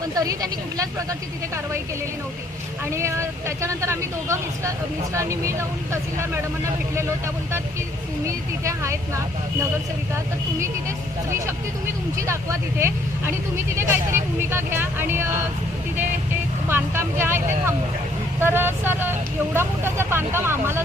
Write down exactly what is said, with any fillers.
पण तरी त्यांनी कुठल्याच प्रकारची तिथे कारवाई केलेली नव्हती। आणि त्याच्यानंतर आम्ही दोघं मिस्टर मिस्टरांनी मी जाऊन तहसीलदार मॅडमांना भेटलेलो। त्या बोलतात की तुम्ही तिथे आहेत ना नगरसेविका, तर तुम्ही तिथे स्त्री शक्ती तुम्ही तुमची दाखवा तिथे आणि तुम्ही तिथे काहीतरी भूमिका घ्या आणि तिथे ते बांधकाम जे आहे ते थांबवा। तर सर एवढा मोठं जर बांधकाम आम्हाला